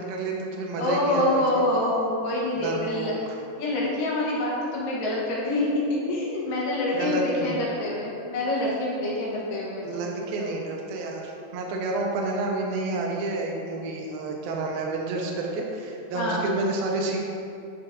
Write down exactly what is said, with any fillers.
कर लेते तो फिर मज़ा ही नहीं आता उसमें। ओह! कोई नहीं देख ल डरपोक। ये लड़कियाँ वाली बात तो तुमने गलत कर दी। मैंने लड़के भी गलत देखे हैं क्यों? डरते हुए, मैंने लड़के भी देखे हैं डरते हुए तो लड़के नहीं डरते यार। मैं तो कह रहा हूँ अपन है ना अभी नई आ रही है एक मूवी अ, क्या नाम है एवेंजर्स करके, जहाँ उसके हाँ। मैंने सारे सीन